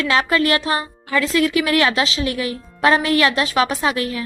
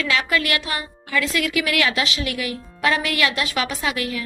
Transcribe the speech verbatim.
Kidnap कर लिया था। गाड़ी से गिर के मेरी याददाश्त चली गई, पर अब मेरी याददाश्त वापस आ गई है।